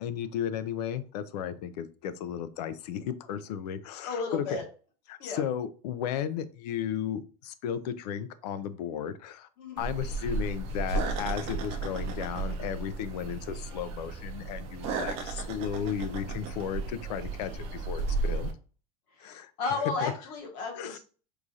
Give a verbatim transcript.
and you do it anyway, that's where I think it gets a little dicey personally. A little But okay, bit. Yeah. so when you spilled the drink on the board, I'm Mhm. assuming that as it was going down, everything went into slow motion and you were, like, slowly reaching for it to try to catch it before it spilled? Uh, well, actually, I was